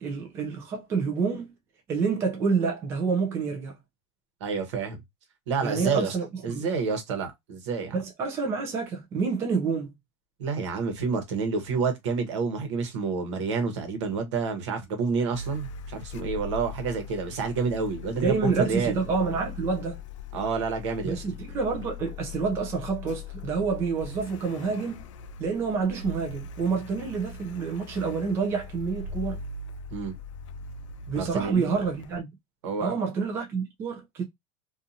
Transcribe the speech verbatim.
الخط الهجوم اللي انت تقول لا ده هو ممكن يرجع. ايوه فاهم. لا لا يعني ازاي يا اسطى، ارسنال ازاي يا اسطى، لا ازاي يا عم. بس ارسنال معاه ساكا، مين تاني هجوم؟ لا يا عم، في مارتينيلي وفي واد جامد قوي مهاجم اسمه ماريانو تقريبا. الواد ده مش عارف جابوه منين اصلا، مش عارف اسمه ايه والله، حاجه زي كده، بس عيل جامد قوي الواد ده، جاي جاب جون من في ريال الريال. سوسيداد. اه ما انا عارف الواد ده. اه لا لا جامد يا بس اسطى. الفكره برضو اصل الواد ده اصلا خط وسط، ده هو بيوظفه كمهاجم لان هو ما عندوش مهاجم. ومارتينيلي ده في الماتش الاولاني ضيع كميه كور امم بصراحه مارتينيلي بيهرج يعني. اه هو مارتينيلي ضيع كميه كور كت-